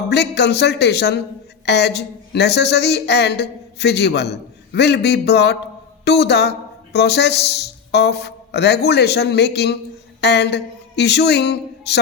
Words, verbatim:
Public consultation as necessary and feasible will be brought to the process of regulation making and issuing